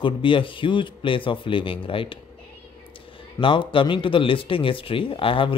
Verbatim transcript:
could be a huge place of living, right? Now coming to the listing history, I have